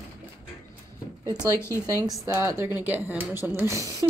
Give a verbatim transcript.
It's like he thinks that they're gonna get him or something.